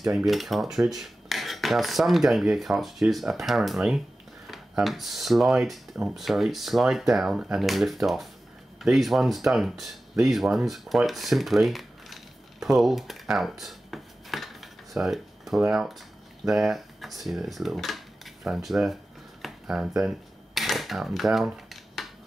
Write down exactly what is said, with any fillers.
Game Gear cartridge. Now some Game Gear cartridges apparently um, slide, oh, sorry, slide down and then lift off. These ones don't. These ones quite simply pull out. So pull out there. See, there's a little flange there, and then out and down.